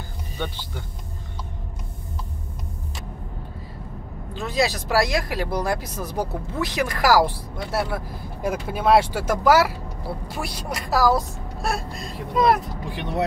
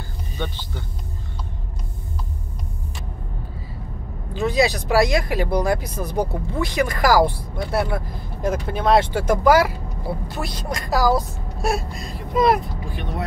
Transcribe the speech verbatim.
Куда пишет-то? Друзья, сейчас проехали, было написано сбоку Бухенхаус. Это, наверное, я так понимаю, что это бар. Бухенхаус. Бухенвальд.